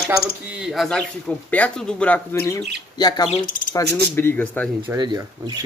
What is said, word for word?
acaba que as aves ficam perto do buraco do ninho e acabam fazendo brigas, tá, gente? Olha ali, ó. Onde